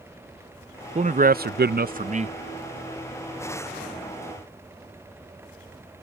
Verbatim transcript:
Phonographs are good enough for me.